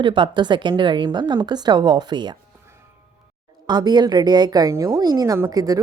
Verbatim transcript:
ഒരു പത്ത് സെക്കൻഡ് കഴിയുമ്പം നമുക്ക് സ്റ്റവ് ഓഫ് ചെയ്യാം. അവിയൽ റെഡിയായി കഴിഞ്ഞു. ഇനി നമുക്കിതൊരു